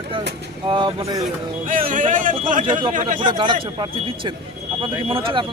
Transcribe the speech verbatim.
মানে যেহেতু আপনারা ভোটে দাঁড়াচ্ছেন, প্রার্থী দিচ্ছেন, আপনাদের কি মনে হচ্ছে